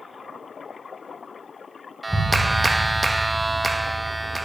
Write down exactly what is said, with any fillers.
(no speech)